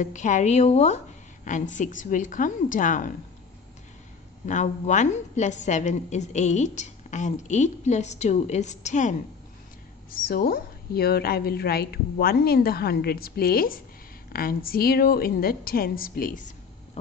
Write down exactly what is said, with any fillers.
carry over and six will come down. Now one plus seven is eight and eight plus two is ten. So here I will write one in the hundreds place and zero in the tens place.